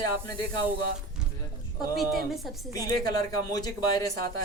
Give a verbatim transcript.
आपने देखा होगा पपीते में सबसे पीले कलर का मोजिक वायरस आता है।